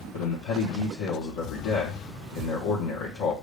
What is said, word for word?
but in the petty details of every day, in their ordinary talk.